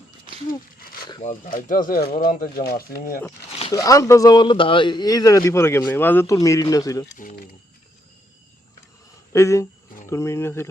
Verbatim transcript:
মাছ ধাইতাছে এরপর আনতে যে মারছি নিয়ে আনতে যাওয়ালে এই জায়গা দিয়ে পরে কেমনে মাঝে তোর মেরিনা ছিল এই যে তোর মেরিনা ছিল